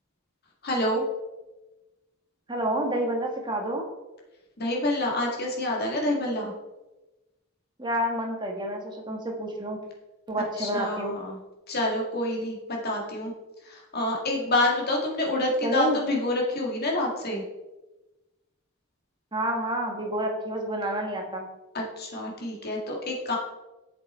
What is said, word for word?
Hello. Hello, दही बल्ला सिखा दो। दही भल्ला आज कैसे याद आ गया दही भल्ला? यार मन कर गया, मैं सोचा तुमसे पूछ लूं। तुम अच्छे अच्छा, बनाती हो। चलो कोई नहीं बताती हूँ। अ, एक बात बताओ, तुमने उड़द की दाल तो सुनूं? भिगो रखी होगी ना रात से? हाँ हाँ, भिगो रखी है, बस बनाना नहीं आता। अच्छा ठीक है, तो एक काम